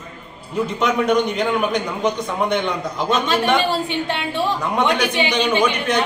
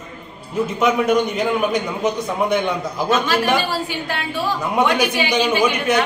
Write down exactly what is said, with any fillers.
ನೀವು ಡಿಪಾರ್ಟ್ಮೆಂಟ್ ಅವರು ನೀವೇನೋ ಮಕ್ಕಳಿಗೆ ನಮಗೋಸ್ಕರ ಸಂಬಂಧ ಇಲ್ಲ ಅಂತ ಅವತ್ತಿಂದ ನಮ್ಮದಲ್ಲೇ ಸಿಮ್ ತಗೊಂಡು ಓ ಟಿ ಪಿ